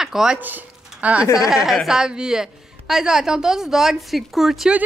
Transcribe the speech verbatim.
pacote. Ah, sabia. Mas ó, então todos os dogs curtiu de